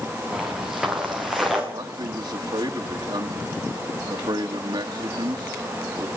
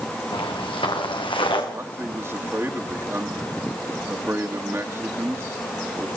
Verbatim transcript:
I think he's afraid of me. I'm afraid of Mexicans.